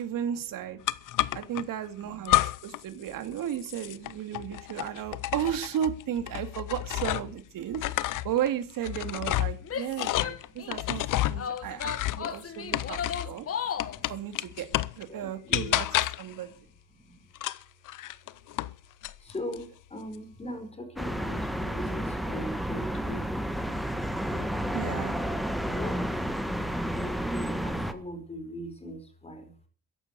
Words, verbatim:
even side. I think that's not how it's supposed to be. And what you said is really, really true. And I also think I forgot some of the things. But when you said them, I was like, yeah, these are some of the things I actually also look out for, for me to get uh, closer to somebody. So, um, now I'm talking about some of the reasons why